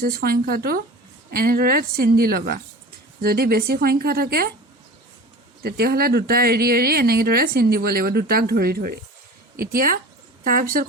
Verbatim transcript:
সংখ্যাটো এনেদৰে চিন দি লবা যদি বেছি সংখ্যা থাকে তেতিয়াহলে দুটা এৰি এৰি এনেদৰে চিন দিব লাগিব দুটাক ধৰি ধৰি এতিয়া তাৰ পিছত